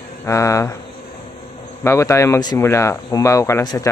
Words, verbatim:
Uh, bago tayo magsimula, kung bago ka lang sa channel,